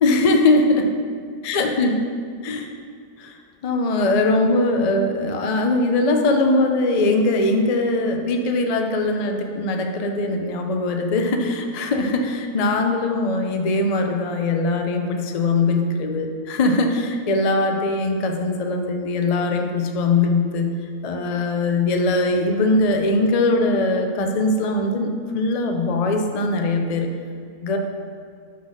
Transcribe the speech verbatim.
ஆமா. ரொம்ப அ இதெல்லாம் சொல்லும்போது எங்க எங்க வீட்டு விழாக்கள்ல நட நடக்கிறது எனக்கு ஞாபகம் வருது. நாங்களும் இதே மாரி தான் எல்லாரையும் பிடிச்சு வம்பிழுக்கிறது. எல்லாத்தையும் என் கசின்ஸ் எல்லாம் சேர்ந்து எல்லாரையும் பிடிச்சு வம்பிழுத்து, அ எல்லா இவங்க எங்களோட கசின்ஸ்லாம் வந்து ஃபுல்லா பாய்ஸ் தான் நெறைய பேரு. க